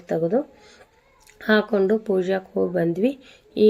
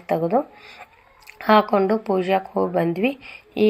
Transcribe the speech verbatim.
ತೆಗೆದು ಹಾಕ್ಕೊಂಡು ಪೂಜೆಗೆ ಹೋಗಿ ಬಂದ್ವಿ. ಈ